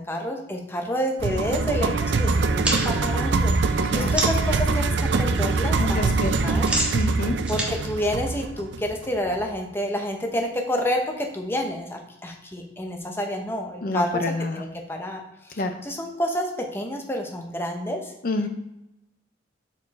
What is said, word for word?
Carros, el carro de T V es eléctrico, está parando. Estas son cosas que tienes que aprenderlas a respetar. Uh-huh. Porque tú vienes y tú quieres tirar a la gente, la gente tiene que correr porque tú vienes. Aquí, aquí en esas áreas no, el carro no, es el que tiene que parar. Claro. Entonces son cosas pequeñas pero son grandes. Uh-huh.